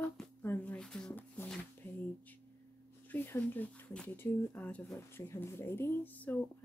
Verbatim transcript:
I'm right now on page three hundred twenty-two out of like three hundred eighty, so